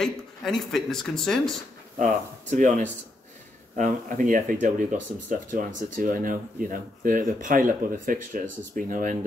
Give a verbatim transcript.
Any fitness concerns? Oh, to be honest, um, I think the F A W got some stuff to answer to. I know, you know, the, the pile-up of the fixtures has been horrendous.